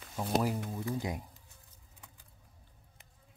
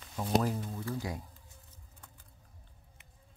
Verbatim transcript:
còn nguyên luôn cô chú anh chị.